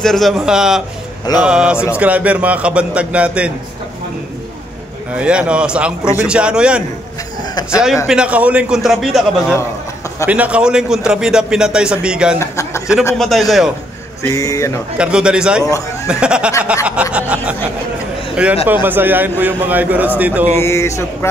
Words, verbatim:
Sir, sa mga hello, uh, hello, subscriber, hello. Mga kabantag natin. Ayan, oh, saang probinsyano yan? Siya yung pinakahuling kontrabida ka ba, sir? Pinakahuling kontrabida pinatay sa Bigan. Sino pumatay sa'yo? Si, ano? Carlo Dalisay? Oh. Ayan po, masayahin po yung mga Igorots dito.